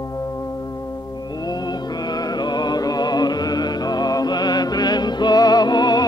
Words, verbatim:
(no speech)